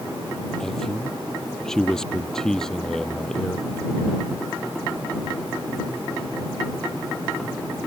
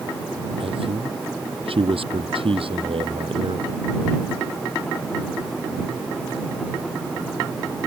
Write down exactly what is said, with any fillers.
Have you? She whispered teasingly in my ear.